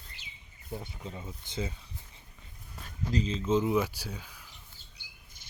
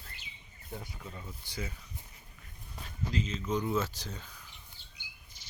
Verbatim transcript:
চাষ করা হচ্ছে, দিকে গরু আছে।